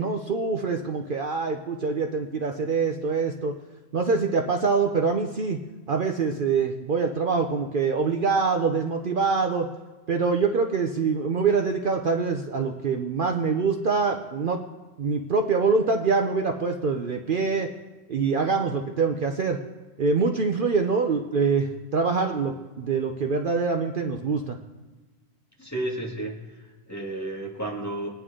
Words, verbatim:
no sufres como que, ay, pucha, hoy día tengo que ir a hacer esto, esto. No sé si te ha pasado, pero a mí sí. A veces eh, voy al trabajo como que obligado, desmotivado, pero yo creo que si me hubiera dedicado tal vez a lo que más me gusta, no, mi propia voluntad ya me hubiera puesto de pie y hagamos lo que tengo que hacer. Eh, mucho influye, ¿no? Eh, trabajar lo, de lo que verdaderamente nos gusta. Sí, sí, sí. Eh, cuando